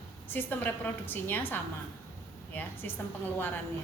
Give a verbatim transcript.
sistem reproduksinya sama, ya, sistem pengeluarannya.